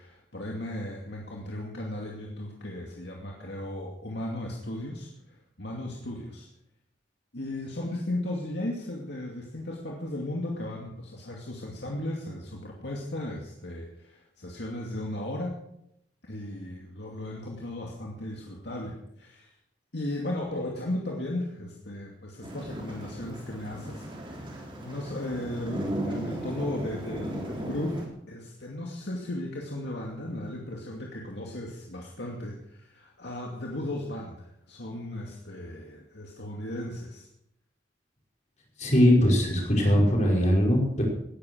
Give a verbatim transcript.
Por ahí me, me encontré un canal en YouTube que se llama, creo, Humano Studios. Humano Studios. Y son distintos D Js de distintas partes del mundo que van pues, a hacer sus ensambles, su propuesta, este, sesiones de una hora. Y lo, lo he encontrado bastante disfrutable. Y bueno, aprovechando también este, pues estas recomendaciones que me haces, no sé, el tono de, de, del groove, este, no sé si ubiques una banda, me da la impresión de que conoces bastante, uh, The Budos Band, son este, estadounidenses. Sí, pues he escuchado por ahí algo, pero